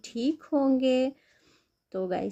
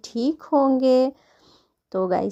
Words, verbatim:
ठीक होंगे। तो गाइस